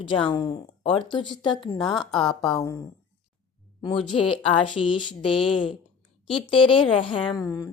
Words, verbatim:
जाऊं और तुझ तक ना आ पाऊं। मुझे आशीष दे कि तेरे रहम